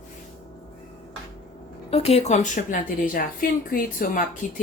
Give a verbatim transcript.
Ok, comme je planté déjà fin cuite, so m'a quitté